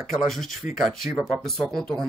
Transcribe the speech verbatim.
aquela justificativa para a pessoa contornar